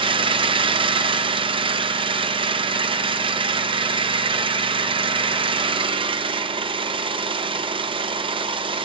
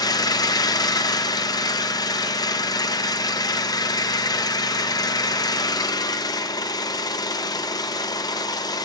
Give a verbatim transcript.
(no speech)